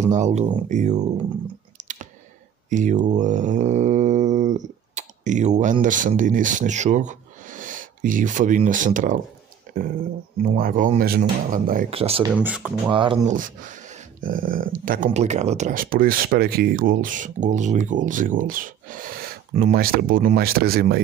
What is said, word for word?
Ronaldo e o e o, uh, e o Anderson de início neste jogo e o Fabinho na central. Uh, não há Gomes, não há Van Dijk, já sabemos que não há Arnold. Uh, está complicado atrás, por isso espero aqui golos, golos e golos e golos no mais, no mais três e meio.